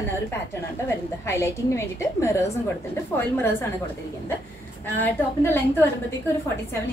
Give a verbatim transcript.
ഒരു പാറ്റേൺ ആണ് വരുന്നത്. ഹൈലൈറ്റിംഗിന് വേണ്ടിയിട്ട് മിറേഴ്സും കൊടുത്തിട്ടുണ്ട്. ഫോയിൽ മിറേഴ്സ് ആണ് കൊടുത്തിരിക്കുന്നത്. ടോപ്പിന്റെ ലെങ്ത് വരുമ്പോഴത്തേക്ക് ഒരു ഫോർട്ടി സെവൻ